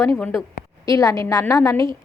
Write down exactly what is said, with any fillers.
కొని ఉండు. ఇలా నిన్నన్నానని